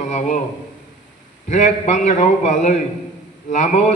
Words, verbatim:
Plek bang rau balai lama